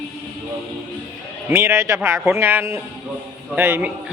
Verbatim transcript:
มีอะไรจะฝากผลงานเอ้ย